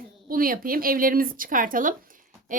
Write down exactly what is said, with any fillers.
Bunu yapayım. Evlerimizi çıkartalım.